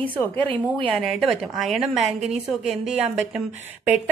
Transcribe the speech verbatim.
ഒക്കെ റിമൂവ് ചെയ്യാനായിട്ട് പറ്റും. അയണും മാംഗനീസും ഒക്കെ എന്ത് ചെയ്യാൻ പറ്റും? പെട്ടെന്ന്